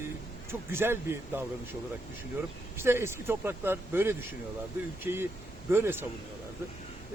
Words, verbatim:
çok güzel bir davranış olarak düşünüyorum. İşte eski topraklar böyle düşünüyorlardı, ülkeyi böyle savunuyorlardı.